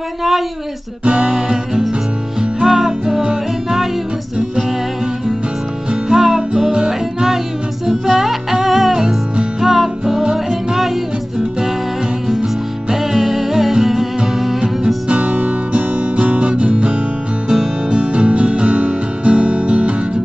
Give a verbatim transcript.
And are you is the best. Hard for and are you is the best. Hard for and are you is the best. Hard for and are you is the best. Best.